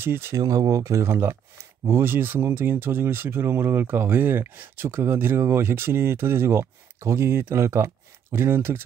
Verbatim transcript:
무엇이 채용하고 교육한다. 무엇이 성공적인 조직을 실패로 몰아갈까? 왜 주가가 내려가고 혁신이 더뎌지고 고객이 떠날까? 우리는 특정